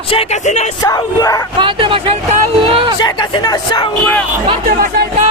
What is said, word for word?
শেখ হাসিনা সাউয়া, মাতৃভাষার কাউয়া, শেখ হাসিনা সাউয়া, মাতৃভাষার